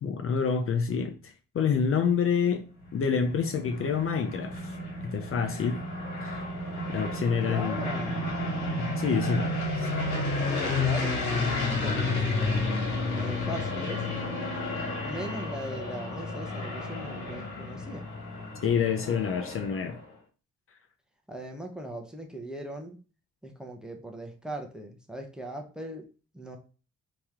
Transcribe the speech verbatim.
Bueno, ahora vamos con el siguiente. ¿Cuál es el nombre de la empresa que creó Minecraft? Este es fácil. La opción era... Sí, sí. Menos la de la mesa esa que yo no conocía. Sí, debe ser una versión nueva. Además, con las opciones que dieron, es como que por descarte. Sabes que Apple no